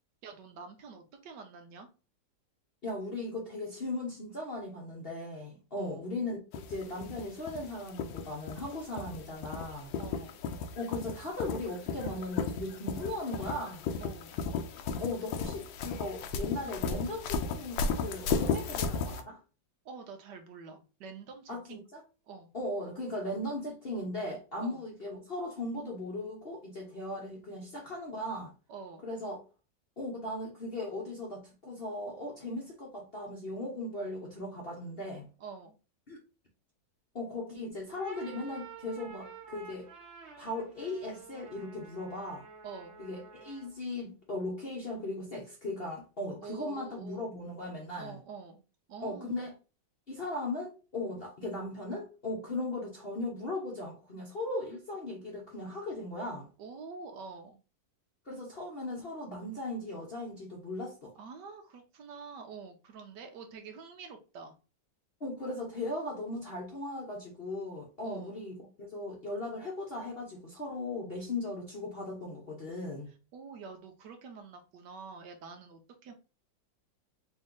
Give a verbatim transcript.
야, 넌 남편 어떻게 만났냐? 야, 우리 이거 되게 질문 진짜 많이 받는데, 어, 어, 우리는 이제 남편이 스웨덴 사람이고 나는 한국 사람이잖아. 어, 어, 그래서 다들 우리 어떻게 만났는지 되게 궁금해하는 거야. 어. 어, 너 혹시 그거 옛날에 랜덤 채팅 그 스웨덴이라고 알아? 어, 나 잘 몰라. 랜덤 아, 채팅? 진짜? 어, 어, 어, 그러니까 랜덤 채팅인데 어, 아무 이게 뭐 서로 정보도 모르고 이제 대화를 그냥 시작하는 거야. 어, 그래서 어, 나는 그게 어디서 나 듣고서 어, 재밌을 것 같다 하면서 영어 공부하려고 들어가 봤는데 어, 어, 거기 이제 사람들이 맨날 계속 막 그게 바로 에이에스엘 이렇게 물어봐. 어, 그게 에이지, 어, 로케이션 그리고 섹스 그러니까 어, 어, 그것만 딱 어, 물어보는 거야 어, 맨날. 어, 어, 어, 근데 이 사람은, 어, 나, 이게 남편은, 어, 그런 거를 전혀 물어보지 않고 그냥 서로 일상 얘기를 그냥 하게 된 거야. 오, 어. 그래서 처음에는 서로 남자인지 여자인지도 몰랐어. 아, 그렇구나. 어, 그런데? 어, 되게 흥미롭다. 어, 그래서 대화가 너무 잘 통화해가지고, 어, 어, 우리 이거 계속 연락을 해보자 해가지고 서로 메신저를 주고받았던 거거든. 오, 야, 너 그렇게 만났구나. 야, 나는 어떻게